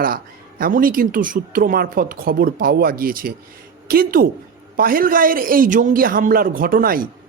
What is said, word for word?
এমনই কিন্তু সূত্র মারফত খবর পাওয়া গিয়েছে। কিন্তু পাহেলগাঁয়ের এই জঙ্গি হামলার ঘটনায়